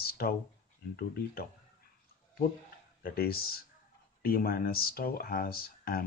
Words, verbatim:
tau into d tau. Put that is t minus tau as m